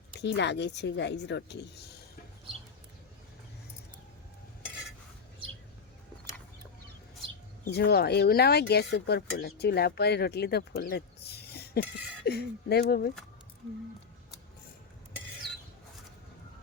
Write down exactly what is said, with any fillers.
થી લાગે છે ગાઈઝ રોટલી. જુઓ એવું ના હોય ગેસ ઉપર ફૂલ જ, ચૂલા પર રોટલી તો ફૂલ જ નહીં મમ્મી.